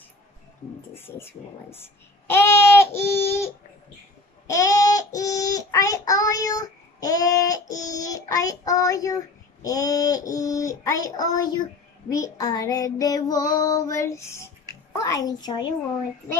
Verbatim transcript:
This is small ones. A, E, A, E, I, O, U. A, E, I, O, U. A, E, I, O, U. We are the vowels. Oh, I will show you one.